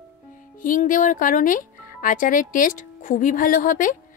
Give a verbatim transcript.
হিং দেওয়ার কারণে আচারের টেস্ট খুবই ভালো হবে